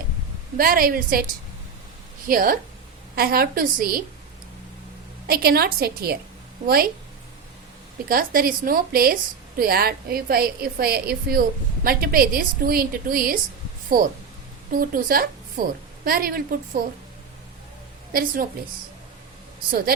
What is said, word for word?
where I will set? Here I have to see. I cannot set here. Why? Because there is no place to add. If I if I if you multiply this, two into two is four. two twos are four. Where you will put four? There is no place. So that